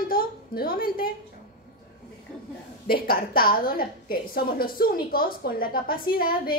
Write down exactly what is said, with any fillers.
Nuevamente, descartado, la, que somos los únicos con la capacidad de